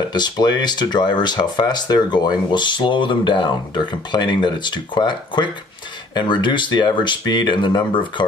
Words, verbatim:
that displays to drivers how fast they're going will slow them down. They're complaining that it's too quick and reduce the average speed and the number of cars